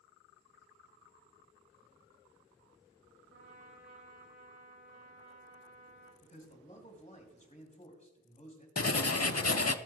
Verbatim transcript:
Because the love of life is reinforced in most